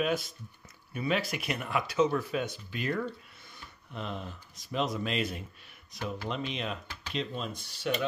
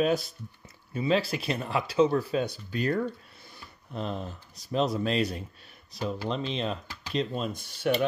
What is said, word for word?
Fest, New Mexican Oktoberfest beer. Uh, smells amazing. So let me uh, get one set up.